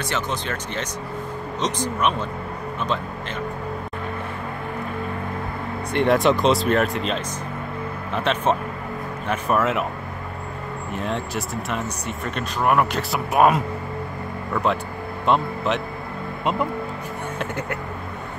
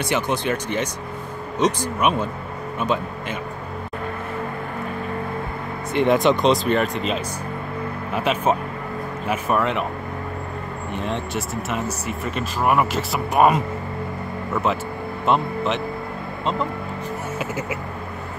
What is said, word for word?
Let's see how close we are to the ice. Oops, wrong one. Wrong button. Hang on. See, that's how close we are to the ice. Not that far. Not far at all. Yeah, just in time to see freaking Toronto kick some bum. Or butt. Bum, butt. Bum, bum.